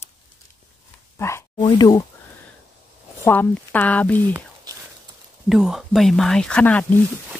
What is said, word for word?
ไปโอ้ยดูความตาบีดูใบไม้ขนาดนี้